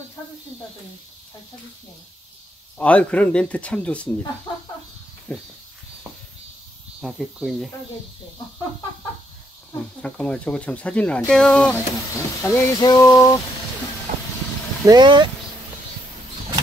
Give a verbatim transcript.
찾으신다더니 잘 찾으시네요. 아유, 그런 멘트 참 좋습니다. 아, 됐고, 이제. 어, 잠깐만, 저거 참 사진을 안 찍었어요. 안녕히 계세요. 네.